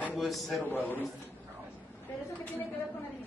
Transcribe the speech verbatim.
Tengo es cero bravurista. ¿Pero eso qué tiene que ver con la